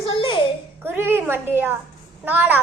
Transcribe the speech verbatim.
சொல்லு. குருவி மண்டியா நாடா